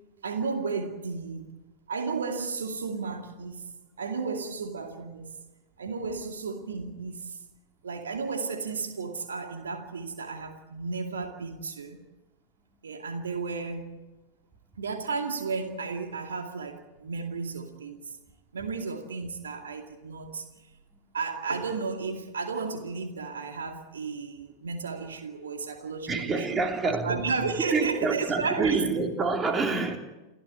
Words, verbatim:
I know where the I know where so mark is. I know where so bathroom is. I know where so thing is. Like I know where certain spots are in that place that I have never been to. Yeah, and there were there are times when I I have like memories of things, memories of things that I did not. I, I don't know if I don't want to believe that I have a mental issue or a psychological issue. I'm having these memories.